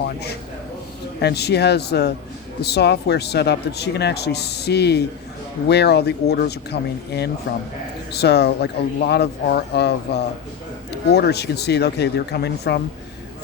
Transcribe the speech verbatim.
launch. And she has uh, the software set up that she can actually see where all the orders are coming in from. So like a lot of our of uh, orders, you can see, okay, they're coming from